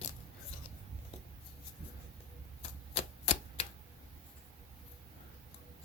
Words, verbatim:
(no speech)